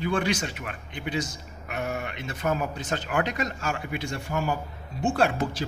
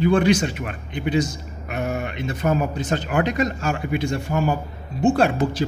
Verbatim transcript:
your research work, if it is uh, in the form of research article or if it is a form of book or book chapter.